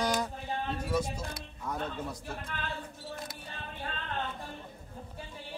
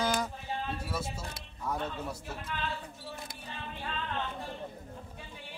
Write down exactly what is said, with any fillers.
విజయోస్తు, ఆరోగ్యమస్తు.